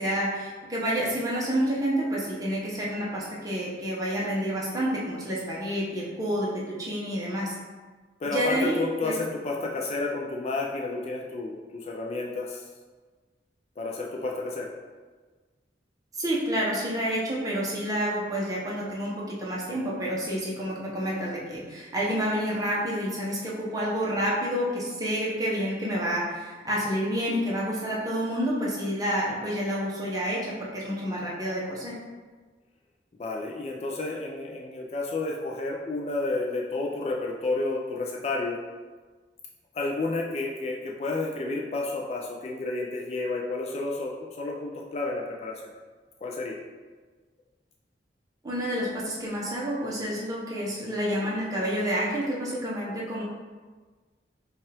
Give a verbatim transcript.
sea, que vaya si van a ser mucha gente, pues sí, tiene que ser una pasta que que vaya a rendir bastante, como es el espagueti, el pollo, el fettuccine y demás. Pero Ya de aparte ahí, tú, tú pues haces tu pasta casera con tu máquina, tú tienes tu- tus herramientas para hacer tu pasta casera. sí, claro, sí la he hecho, pero sí la hago, pues, ya cuando tengo un poquito más tiempo, pero sí, sí, como que me comentas de que alguien va a venir rápido y sabes que ocupo algo rápido, que sé que bien, que me va a salir bien y que va a gustar a todo el mundo, pues sí la pues ya la uso ya hecha, porque es mucho más rápida de cocer. Vale, y entonces en, en el caso de escoger una de, de todo tu repertorio, tu recetario, alguna que, que, que puedas describir paso a paso, qué ingredientes lleva y cuáles son los, son los puntos clave en la preparación. ¿Cuál sería? Una de las pastas que más hago, pues, es lo que es la llaman el cabello de ángel, que es básicamente como